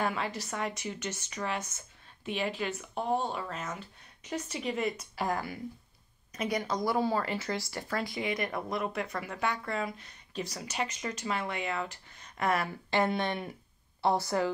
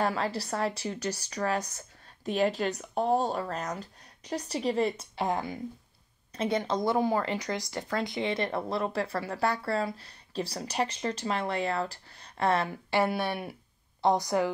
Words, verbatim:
um, I decide to distress the edges all around just to give it, um, again, a little more interest, differentiate it a little bit from the background, give some texture to my layout, um, and then also